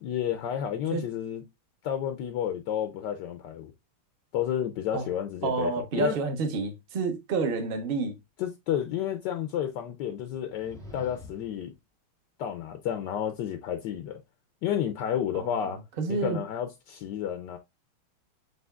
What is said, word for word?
也还好，因为所以其实大部分 B-boy 都不太喜欢排舞，都是比较喜哦欢直接 哦，battle，因为比较喜欢自己自个人能力。就是对，因为这样最方便，就是诶大家实力到哪这样，然后自己排自己的。因为你排舞的话，哦，可你可能是还要骑人呐、